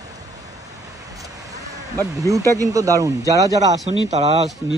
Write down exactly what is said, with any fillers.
but ভিউটা কিন্তু দারুণ, যারা যারা আসনি তারা